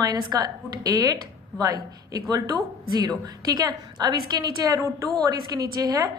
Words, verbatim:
Minus का root eight Y equal to zero. ठीक है, अब इसके नीचे है रूट टू और इसके नीचे है